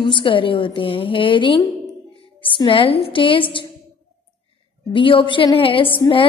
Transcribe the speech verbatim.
Use कर रहे होते हैं। Hearing, smell, test. B option है स्मेल